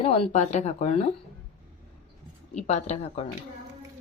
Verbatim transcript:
ಒಂದು ಪಾತ್ರೆಗೆ ಹಾಕೊಳ್ಳೋಣ. ಈ ಪಾತ್ರೆಗೆ ಹಾಕೊಳ್ಳೋಣ.